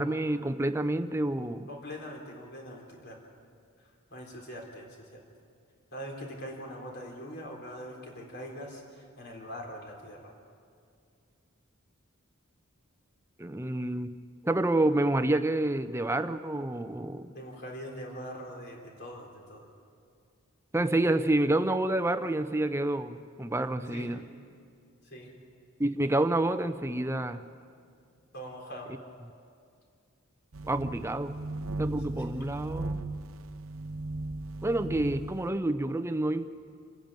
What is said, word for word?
¿Darme completamente o...? Completamente, completamente, claro. Va a ensuciarte, ensuciarte. Cada vez que te caiga una gota de lluvia o cada vez que te caigas en el barro, en la tierra. Mm, o sea, pero me mojaría que de barro o... Te mojarías de barro, de, de todo, de todo. O sea, enseguida, si me cae una gota de barro, ya enseguida quedo con barro enseguida. Sí, sí, Y si me cae una gota, enseguida... todo mojado. eh, Va complicado. O sea, porque por un Sí. lado... Bueno, aunque, como lo digo, yo creo que no hay